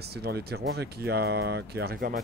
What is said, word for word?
C'est dans les terroirs et qui, a, qui arrive à ma